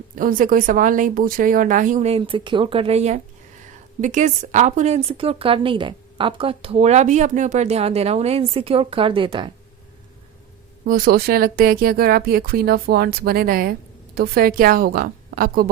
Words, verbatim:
उनसे कोई सवाल नहीं पूछ रही और ना ही उन्हें इनसिक्योर कर रही है, बिकॉज आप उन्हें इनसिक्योर कर नहीं रहे। आपका थोड़ा भी अपने ऊपर ध्यान देना उन्हें इनसिक्योर कर देता है। वो सोचने लगते हैं कि अगर आप ये क्वीन ऑफ वॉन्ड्स बने रहे तो फिर क्या होगा, आपको